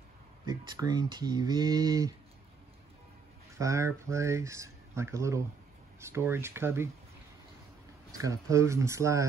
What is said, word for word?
Big screen T V, fireplace, like a little storage cubby. It's got a pose and slide.